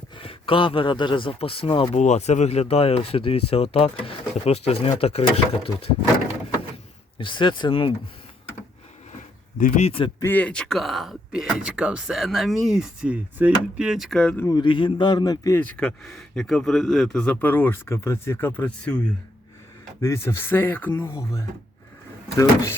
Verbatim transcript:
Камера навіть запасна була. Це виглядає, ось дивіться, отак. Це просто знята кришка тут. І все це, ну... Дивіться, печка, печка, все на місці. Це печка, ну, легендарна печка, яка це, запорожська, яка працює. Дивіться, все як нове. Це взагалі...